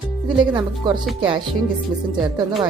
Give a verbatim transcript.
ഇതിലേക്ക് നമുക്ക് കുറച്ച് കാഷ്യൂം കിസ്മിസും ചേർത്ത് ഒന്ന്